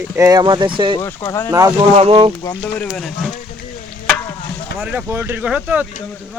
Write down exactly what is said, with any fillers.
এই আমাদের সেই নাজমুল মামু গন্ধ বেরোবে না আমার এটা পোল্ট্রির ঘর তো